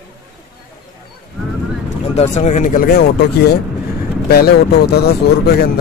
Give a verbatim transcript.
दर्शन करके निकल गए। ऑटो की है, पहले ऑटो होता था सौ रुपए के अंदर।